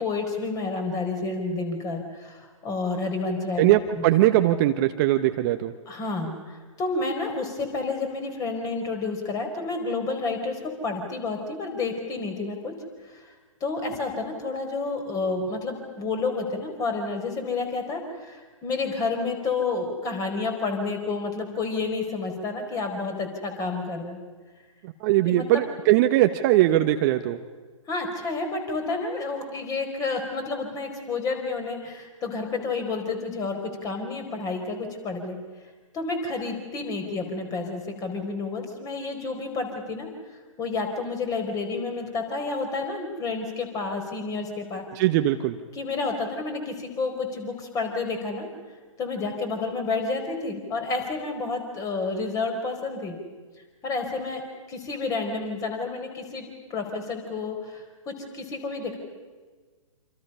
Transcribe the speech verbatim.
Poets भी मेहरामधारी सिंह दिनकर और हरिवंश राय यानी आपको बच्चन। पढ़ने का बहुत इंटरेस्ट है अगर देखा जाए तो? हाँ, तो मैं ना उससे पहले जब मेरी फ्रेंड ने इंट्रोड्यूस कराया तो मैं ग्लोबल राइटर्स को पढ़ती बहुत थी पर देखती नहीं थी मैं कुछ। तो ऐसा होता है ना थोड़ा जो अ, मतलब वो लोग होते हैं ना फॉरेनर, जैसे मेरा क्या था, मेरे घर में तो कहानियाँ पढ़ने को मतलब कोई ये नहीं समझता ना कि आप बहुत अच्छा काम कर रहे हो। हाँ, ये कि भी है, पर मतलब कहीं न कहीं अच्छा है ये अगर देखा जाए तो। हाँ, अच्छा है बट होता है ना वो ये एक अ, मतलब उतना एक्सपोज़र नहीं होने, तो घर पे तो वही बोलते तुझे और कुछ काम नहीं है, पढ़ाई का कुछ पढ़ ले। तो मैं खरीदती नहीं थी अपने पैसे से कभी भी नॉवेल्स, मैं ये जो भी पढ़ती थी ना, वो या तो मुझे लाइब्रेरी में मिलता था या होता है ना फ्रेंड्स के पास, सीनियर्स के पास। जी, जी, बिल्कुल। कि मेरा होता था ना मैंने किसी को कुछ बुक्स पढ़ते देखा ना, तो मैं जाके बगल में बैठ जाती थी और ऐसे मैं बहुत अ, रिज़र्व्ड पर्सन थी। पर ऐसे में किसी भी रैंडम इंसान, अगर मैंने किसी प्रोफ़ेसर को कुछ किसी को भी देखा